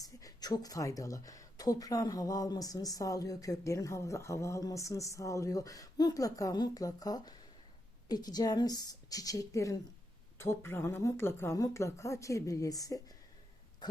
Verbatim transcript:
çok faydalı. Toprağın hava almasını sağlıyor, köklerin hava, hava almasını sağlıyor. Mutlaka mutlaka ekeceğimiz çiçeklerin toprağına mutlaka mutlaka kil bilyesi